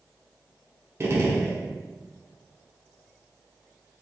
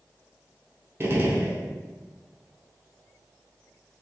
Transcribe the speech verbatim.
(no speech)